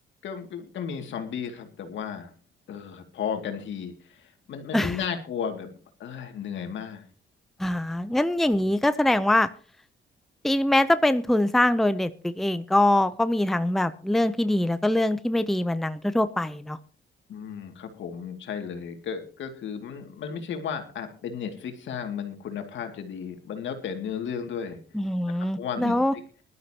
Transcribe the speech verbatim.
ก็ก็ก็มีซอมบี้ครับแต่ว่าเออพอกันทีมันมันไม่น่ากลัวแบบเอ้ยเหนื่อยมากอางั้นอย่างงี้ก็แสดงว่าตีแม้จะเป็นทุนสร้างโดย Netflix เองก็ก็มีทั้งแบบเรื่องที่ดีแล้วก็เรื่องที่ไม่ดีเหมือนหนังทั่วๆไปเนาะอืมครับผมใช่เลยก็ก็คือมันมันไม่ใช่ว่าอ่าเป็น Netflix สร้างมันคุณภาพจะดีมันแล้วแต่เนื้อเรื่องด้วยอือฮึนะครับเพราะว่า แล้ว Netflix